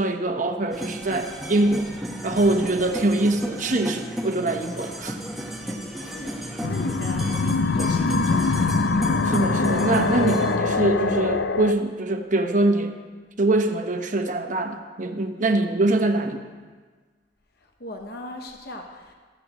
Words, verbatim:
一个 offer 就是在英国，然后我就觉得挺有意思的，试一试，我就来英国。是的，是的。那那你你是就是为什么就是比如说你是为什么就去了加拿大呢？你你那你研究生在哪里？我呢是这样，